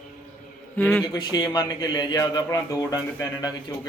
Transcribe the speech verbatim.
ਜੇ ਕੋਈ ਛੇ ਮੰਨ ਕੇ ਲੈ ਜਾ ਆਪਦਾ ਭਲਾ ਦੋ ਡੰਗ ਤਿੰਨ ਡੰਗ ਚੋ ਕੇ